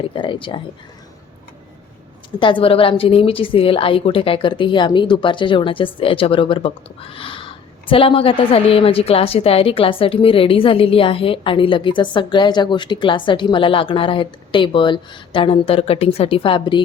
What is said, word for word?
करायची आहे. त्याचबरोबर आमची नेहमीची सिरियल आई कुठे काय करते ही आम्ही दुपारच्या जेवणाच्या याच्याबरोबर बघतो. चला मग आता झाली आहे माझी क्लासची तयारी. क्लाससाठी मी रेडी झालेली आहे आणि लगेचच सगळ्या ज्या गोष्टी क्लाससाठी मला लागणार आहेत, टेबल, त्यानंतर कटिंगसाठी फॅब्रिक,